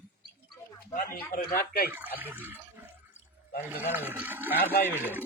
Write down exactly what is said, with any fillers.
পানি করে রাত খাই আর দিদি পানি লাগানো কার ভাই বেড়ে